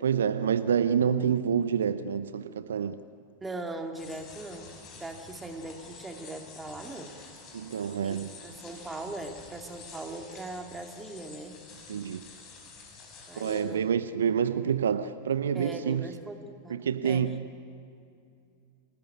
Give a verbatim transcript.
Pois é, mas daí não tem voo direto, né, de Santa Catarina. Não, direto não. Daqui, saindo daqui, já é direto pra lá, não. Então, Tem que ir é, pra São Paulo, é, pra São Paulo ou pra Brasília, né? entendi. Pô, Aí é bem não. mais, bem mais complicado. Para mim é bem É bem mais simples, complicado. porque É. tem